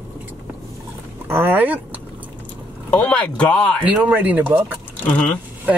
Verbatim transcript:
Alright. Oh my god. You know I'm writing a book? Mm-hmm.